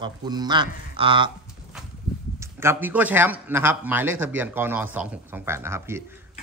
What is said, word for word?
ขอบคุณมากอ่ากับวีโก้แชมป์นะครับหมายเลขทะเบียนกนสองหกสองแปดนะครับพี่